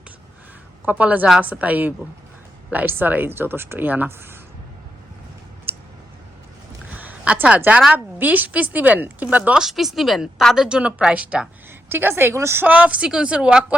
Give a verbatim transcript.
কপালে যা আছে তাই হইব, লাইট ছাড়াই যথেষ্ট ইয়ানাফ। আচ্ছা, যারা বিশ পিস নিবেন কিংবা দশ পিস নিবেন তাদের জন্য প্রাইসটা ঠিক আছে। এগুলো সব সিকোয়েন্সের ওয়ার্ক